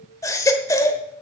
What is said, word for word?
(no speech)